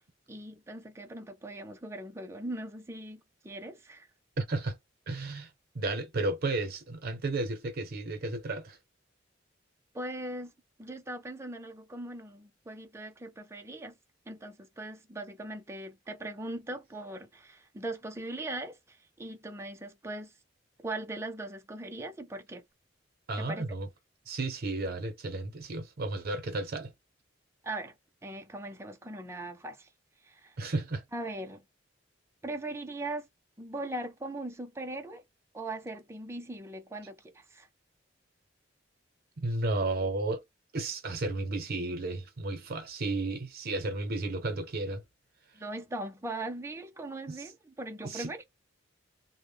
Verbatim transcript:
y pensé que de pronto podíamos jugar un juego. No sé si quieres. Dale, pero pues, antes de decirte que sí, ¿de qué se trata? Pues yo estaba pensando en algo como en un jueguito de qué preferirías. Entonces, pues básicamente te pregunto por dos posibilidades y tú me dices pues cuál de las dos escogerías y por qué. ¿Te Ah, parece? no. Sí, sí, dale, excelente. Sí, vamos a ver qué tal sale. A ver, eh, comencemos con una fácil. A ver, ¿preferirías volar como un superhéroe o hacerte invisible cuando quieras? No, es hacerme invisible, muy fácil. Sí, hacerme invisible cuando quiera. No es tan fácil como decir, S- pero yo Sí, prefiero.